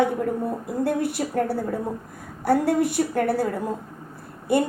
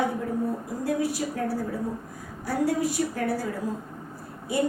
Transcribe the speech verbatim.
ஆகிவிடுமோ, இந்த விஷயம் நடந்து விடுமோ, அந்த விஷயம் நடந்து விடுமோ, என்